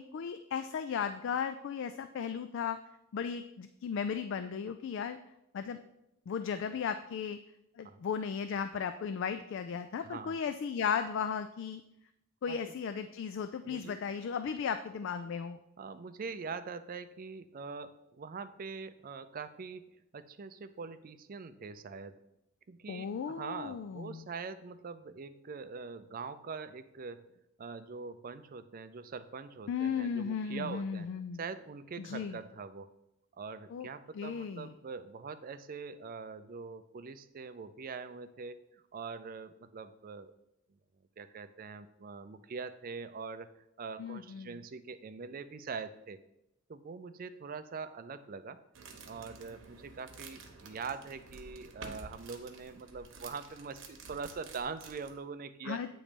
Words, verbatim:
कोई ऐसा यादगार, कोई ऐसा पहलू था, बड़ी एक की मेमोरी बन गई हो कि यार मतलब वो जगह भी आपके अ, हाँ, वो नहीं है जहाँ पर आपको इनवाइट किया गया था, पर हाँ, कोई हाँ। ऐसी याद वहाँ की, कोई हाँ, तो ऐसी अगर चीज़ हो तो प्लीज़ मुझे बताइए जो अभी भी आपके दिमाग में हो? अ, मुझे याद आता है कि अ, वहाँ पे अ, काफ़ी अच्छे-अच्छे पॉलिटिशियन थे शायद, क्योंकि हाँ, ओह! वो शायद मतलब एक अ, गाँव का एक अ, जो पंच होते हैं, जो सरपंच होते हैं, जो हुँ, मुखिया हुँ, होते हुँ, हैं, हुँ। शायद उनके घर जी, का था वो। और क्या ओके। पता मतलब अ, बहुत ऐसे अ, जो पुलिस थे वो भी आए हुए थे और मतलब अ, क्या कहते हैं अ, मुखिया थे और अ, हुँ, हुँ। कॉन्स्टिट्यूएंसी के एमएलए भी शायद थे। तो वो मुझे थोड़ा-सा अलग लगा और मुझे काफ़ी याद है कि अ, हम लोगों ने मतलब वहाँ पे मस्ती थोड़ा-सा डांस भी हम लोगों ने किया। हाँ